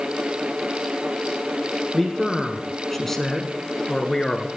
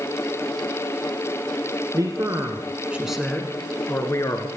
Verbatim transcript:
Be firm, she said, or we are